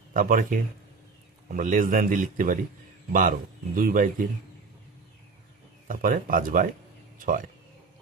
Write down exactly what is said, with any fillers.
তারপরে কি আমরা লেস দেন দিয়ে লিখতে পারি বারো, দুই বাই তিন, তারপরে পাঁচ বাই ছয়।